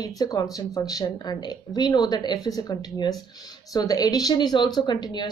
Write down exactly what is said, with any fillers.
it's a constant function, and we know that f is a continuous, so the addition is also continuous.